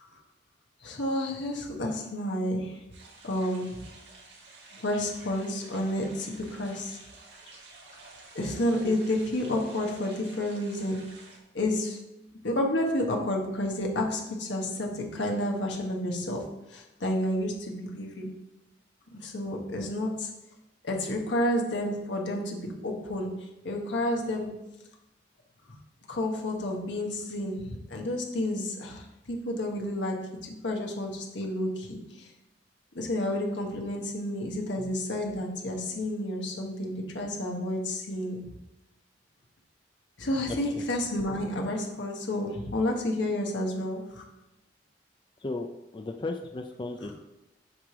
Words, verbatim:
So I guess that's my um response on it because it's not it, they feel awkward for different reasons. It's they probably feel awkward because they ask you to accept a kinder version of yourself than you're used to believing. So it's not it requires them for them to be open. It requires them comfort of being seen. And those things people don't really like it. People just want to stay low key. This way you're already complimenting me. Is it as a sign that you're seeing me or something? They try to avoid seeing. So I think Okay. that's my response. So I'd like to hear yours as well. So the first response is